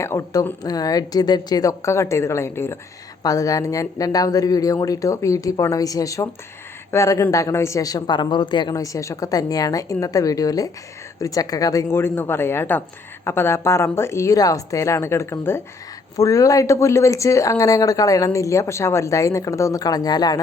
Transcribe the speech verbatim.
ഒട്ടും എഡിറ്റ് ചെയ്ത് എഡിറ്റ് ചെയ്തൊക്കെ കട്ട് ചെയ്ത് കളയേണ്ടി വരും. അപ്പോൾ അത് കാരണം ഞാൻ രണ്ടാമതൊരു വീഡിയോ കൂടി ഇട്ടു. വീട്ടിൽ പോണ വിശേഷം, വിറകുണ്ടാക്കണ വിശേഷം, പറമ്പ് വൃത്തിയാക്കണ വിശേഷമൊക്കെ തന്നെയാണ് ഇന്നത്തെ വീഡിയോയിൽ. ഒരു ചക്ക കഥയും കൂടി ഇന്ന് പറയാം കേട്ടോ. അപ്പോൾ അതാ പറമ്പ് ഈ ഒരു അവസ്ഥയിലാണ് കിടക്കുന്നത്. ഫുള്ളായിട്ട് പുല്ല് വലിച്ച് അങ്ങനെ അങ്ങോട്ട് കളയണമെന്നില്ല, പക്ഷെ ആ വലുതായി നിൽക്കുന്നത് ഒന്ന് കളഞ്ഞാലാണ്